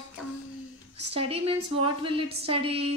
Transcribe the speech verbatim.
Study means what will it study?